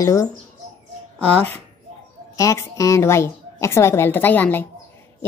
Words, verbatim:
Value of x end Y, x वाईको value त चाहियो हामीलाई।